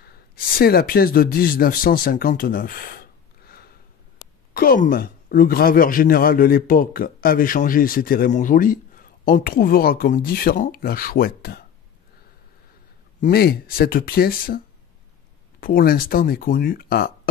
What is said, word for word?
C'est la pièce de dix-neuf cent cinquante-neuf. Comme le graveur général de l'époque avait changé, c'était Raymond Joly, on trouvera comme différent la chouette. Mais cette pièce, pour l'instant, n'est connue à